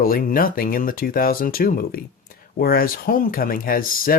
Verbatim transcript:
nothing in the two thousand two movie, whereas Homecoming has several